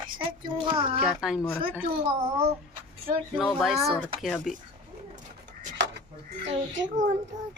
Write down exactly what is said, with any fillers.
Kaya tayo mura ka. No, by sort. Kaya bi.